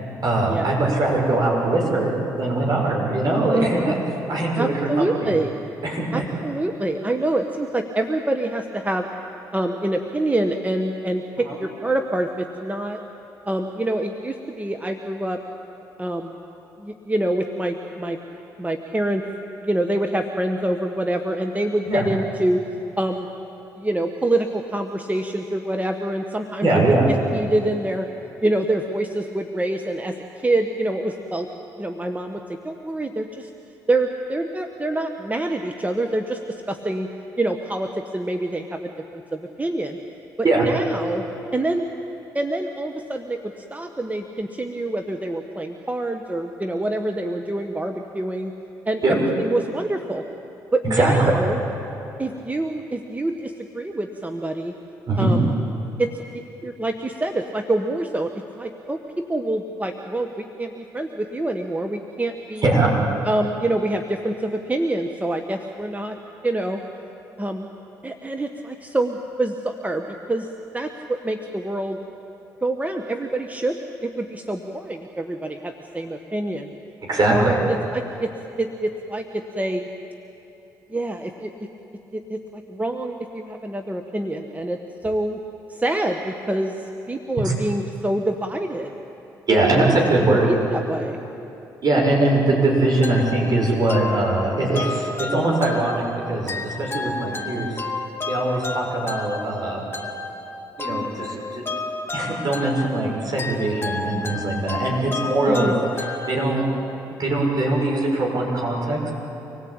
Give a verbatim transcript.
Uh, I'd much rather go out with her than without her, you know? I enjoy her company. Absolutely. Absolutely. I know it seems like everybody has to have, um, an opinion and and pick Uh-huh. your part apart if it's not um, you know, it used to be I grew up, um, y you know, with my my my parents, you know, they would have friends over, whatever, and they would get Yeah. into, um, you know, political conversations or whatever, and sometimes Yeah, it would get yeah. heated and their you know, their voices would raise, and as a kid, you know, it was well, you know, my mom would say, "Don't worry, they're just they're they're not they're not mad at each other, they're just discussing, you know, politics and maybe they have a difference of opinion." But Yeah. now and then and then all of a sudden it would stop and they'd continue whether they were playing cards or, you know, whatever they were doing, barbecuing, and everything Yep. was wonderful. But Exactly. now, if you if you disagree with somebody, Mhm. um, it's it you're like you said, it's like a war zone. It's like, oh, people will like, "Well, we can't be friends with you anymore. We can't be, Yeah. um, you know, we have difference of opinion, so I guess we're not, you know," um, a and it's, like, so bizarre because that's what makes the world go round. Everybody should it would be so boring if everybody had the same opinion. So Exactly. it's like it's it's it's like it's a yeah, it it it it it it's, like, wrong if you have another opinion, and it's so sad because people are being so divided, Yeah, and and it that's a good shouldn't be word. that way. Yeah, and then the division, I think, is what, uh, it it's it's almost ironic because, especially with my peers, they always talk about, uh, you know, just ju they'll mention, like, segregation and things like that, and it's more of Mhm. they don't they don't they don't use it for one context.